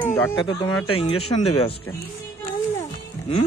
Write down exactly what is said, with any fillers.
Doctor তো তোমার একটা ইনজেকশন দেবে আজকে। হুম